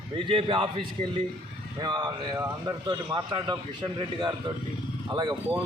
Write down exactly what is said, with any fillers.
BJP ఆఫీస్కి వెళ్ళి మేము అందరితో మాట్లాడడం, కిషన్ రెడ్డి గారితో అలాగే ఫోన్